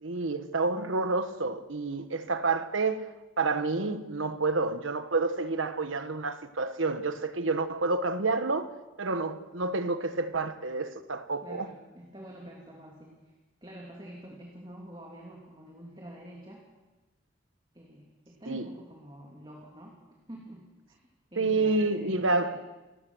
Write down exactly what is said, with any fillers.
Sí, está horroroso y esta parte para mí no puedo, yo no puedo seguir apoyando una situación. Yo sé que yo no puedo cambiarlo, pero no, no tengo que ser parte de eso tampoco. Claro, está bueno pensarlo así. Claro, pasa que estos, estos nuevos gobiernos como de ultraderecha eh, están un poco Sí, como locos, ¿no? sí, y Eh, da,